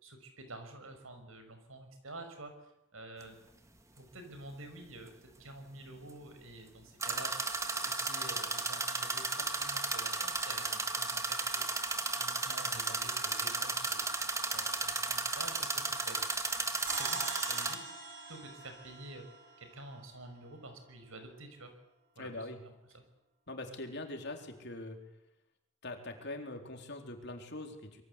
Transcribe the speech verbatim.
s'occuper d'argent, heu, enfin de l'enfant et cetera, tu vois? Heu, pour peut-être demander oui, heu, peut-être quarante mille euros et dans ces cas-là, essayer, heu, d'économiser trente mille pour la France, ça va uniquement réservé pour les dépenses, heu, et cetera. Je pense que ça peut être très vite, comme dit, plutôt que de faire payer, heu, quelqu'un cent vingt mille euros parce qu'il veut adopter, tu vois? Ouais, Voilà, moi, bah, c'est oui. un peu ça. Non, bah, ce qui est bien déjà, c'est que tu as tu as quand même, conscience de plein de choses et tu